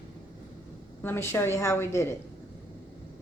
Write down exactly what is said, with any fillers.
Let me show you how we did it.